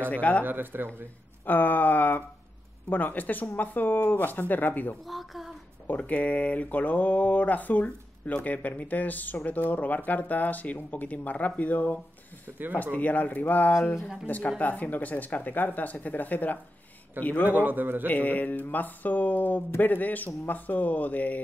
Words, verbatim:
secada. Ya restrego, sí. Uh, bueno, este es un mazo bastante rápido. Porque el color azul lo que permite es sobre todo robar cartas, ir un poquitín más rápido, fastidiar al rival, sí, descartar, haciendo que se descarte cartas, etcétera, etcétera. Y luego el mazo verde es un mazo de